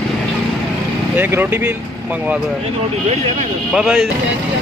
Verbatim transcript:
एक रोटी भी मंगवा दो। एक रोटी भेज देना।